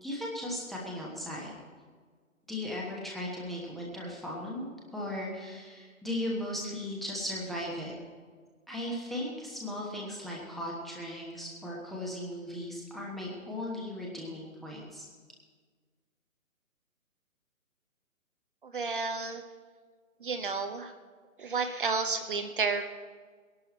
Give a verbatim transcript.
even just stepping outside. Do you ever try to make winter fun? Or do you mostly just survive it? I think small things like hot drinks or cozy movies are my only redeeming points. Well, you know, what else winter